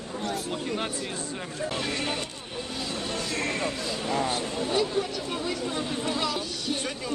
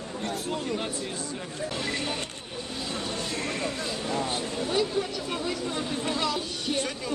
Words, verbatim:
Ми хочемо висловити повагу.